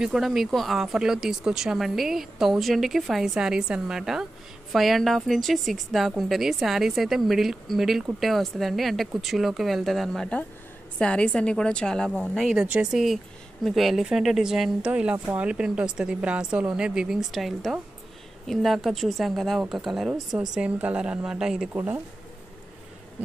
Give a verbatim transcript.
ఇవి కూడా మీకు ఆఫర్లో తీసుకొచ్చామండి. థౌజండ్కి ఫైవ్ శారీస్ అనమాట. ఫైవ్ అండ్ హాఫ్ నుంచి సిక్స్ దాకా ఉంటుంది. శారీస్ అయితే మిడిల్ మిడిల్ కుట్టే వస్తుందండి, అంటే కుర్చీలోకి వెళ్తుంది అనమాట. శారీస్ అన్నీ కూడా చాలా బాగున్నాయి. ఇది వచ్చేసి మీకు ఎలిఫెంట్ డిజైన్తో ఇలా ఫాయిల్ ప్రింట్ వస్తుంది బ్రాసోలోనే వివింగ్ స్టైల్తో. ఇందాక చూసాం కదా ఒక కలరు, సో సేమ్ కలర్ అనమాట ఇది కూడా.